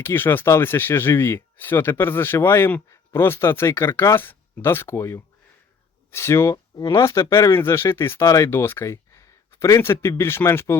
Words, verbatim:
Які, що залишилися ще живі. Все, тепер зашиваємо просто цей каркас доскою. Все, у нас тепер він зашитий старою доскою. В принципі, більш-менш